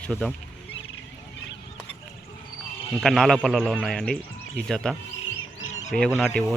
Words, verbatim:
చూద్దాం. ఇంకా నాలుగు పళ్ళలో ఉన్నాయండి ఈ జత. వేగునాటి